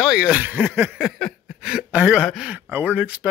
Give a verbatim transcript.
tell you. I, I wouldn't expect